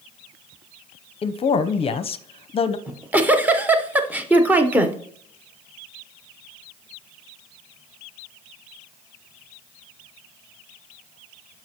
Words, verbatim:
Informed, yes, though... No... You're quite good.